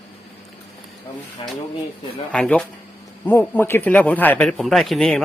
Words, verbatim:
ทำหางยกนี่เสร็จแล้วหางยกเมื่อเมื่อคลิปที่แล้วผมถ่ายไปผมได้แค่นี้เอง